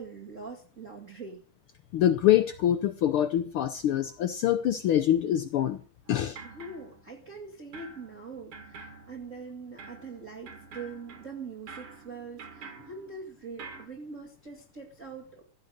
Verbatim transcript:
Lost laundry. The Great Coat of Forgotten Fasteners, a circus legend is born. Oh, I can see it now. And then uh, the lights dim, the music swells, and the ri- ringmaster steps out